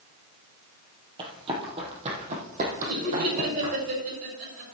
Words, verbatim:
(no speech)